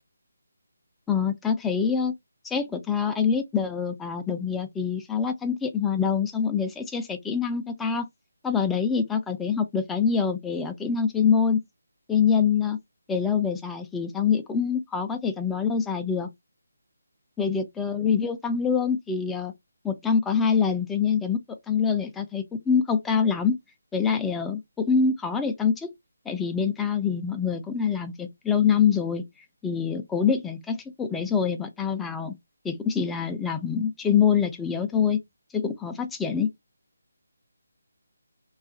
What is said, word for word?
Ờ, tao thấy, ơ, sếp của tao, anh leader và đồng nghiệp thì khá là thân thiện, hòa đồng, xong mọi người sẽ chia sẻ kỹ năng cho tao. Tao vào đấy thì tao cảm thấy học được khá nhiều về, ờ, kỹ năng chuyên môn. Tuy nhiên, ơ, về lâu về dài thì tao nghĩ cũng khó có thể gắn bó lâu dài được. Về việc, ờ, review tăng lương thì, ờ, một năm có hai lần, tuy nhiên cái mức độ tăng lương thì tao thấy cũng không cao lắm, với lại, ờ, cũng khó để tăng chức. Tại vì bên tao thì mọi người cũng là làm việc lâu năm rồi, thì cố định ở các chức vụ đấy rồi, thì bọn tao vào thì cũng chỉ là làm chuyên môn là chủ yếu thôi, chứ cũng khó phát triển ấy.